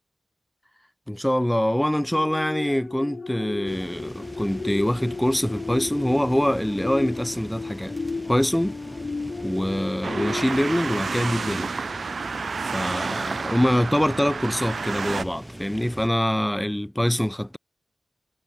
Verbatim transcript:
ان شاء الله. وانا ان شاء الله يعني كنت كنت واخد كورس في البايثون. هو هو الاي اي متقسم لثلاث حاجات: بايثون و... وماشين ليرنينج وبعد كده ديب ليرنينج. فهم يعتبر ثلاث كورسات كده جوا بعض، فاهمني؟ فانا البايثون خدت